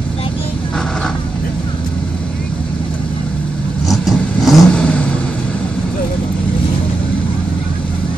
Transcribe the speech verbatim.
(no speech)